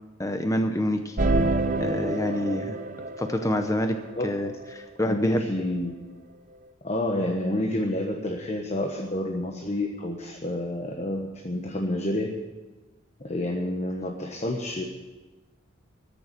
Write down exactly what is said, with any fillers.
آآ إيمانويل إيمونيكي آآ يعني فترته مع الزمالك بالضبط. الواحد بيحب إيمونيكي آه، يعني إيمونيكي من اللعيبة التاريخية سواء في الدوري المصري أو في في منتخب نيجيريا، يعني ما بتحصلش